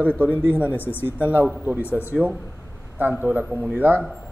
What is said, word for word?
territorio indígena necesitan la autorización tanto de la comunidad